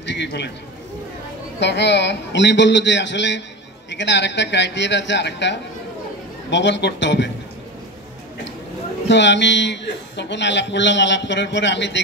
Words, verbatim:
ঠিকই বলেছে। তখন উনি বলল যে আসলে এখানে আরেকটা ক্রাইটেরিয়া আছে, আরেকটা ভবন করতে হবে। তো আমি তখন আলাপ করলাম, আলাপ করার পরে আমি